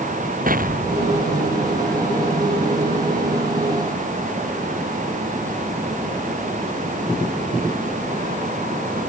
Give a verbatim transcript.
(no speech)